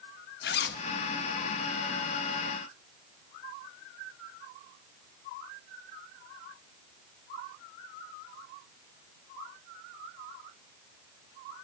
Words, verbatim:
(no speech)